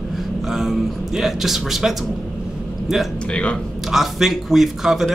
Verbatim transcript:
Um, yeah, just respectable. Yeah. There you go. I think we've covered